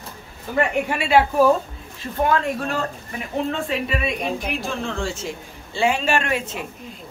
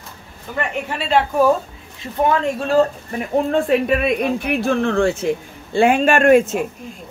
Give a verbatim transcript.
তোমরা এখানে দেখো শিফন, এগুলো মানে অন্য সেন্টারের এন্ট্রির জন্য রয়েছে, লেহেঙ্গা রয়েছে,